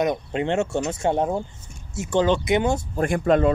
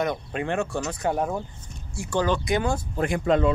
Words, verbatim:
Bueno, primero conozca el árbol y coloquemos, por ejemplo, a lo